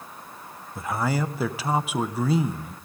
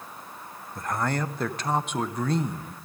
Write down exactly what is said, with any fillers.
but high up their tops were green,